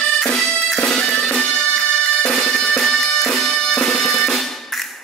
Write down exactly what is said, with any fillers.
(no speech)